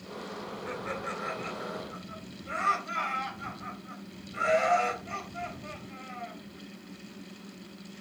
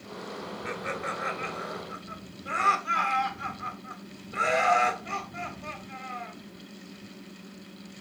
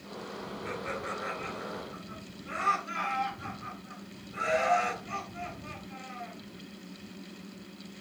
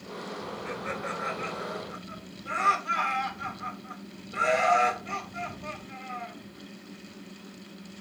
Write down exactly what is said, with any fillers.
(no speech)